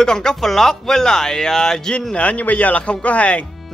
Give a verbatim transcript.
Tôi còn có Flock với lại uh, Jin nữa, nhưng bây giờ là không có hàng.